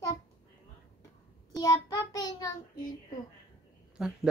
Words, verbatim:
Siapa pegang itu? Hah?